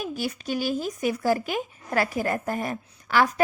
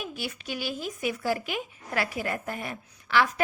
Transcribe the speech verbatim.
Gift के लिए ही save करके रखे रहता है। आफ्टर